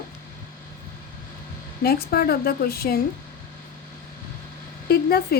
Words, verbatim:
Next part of the question. Tick the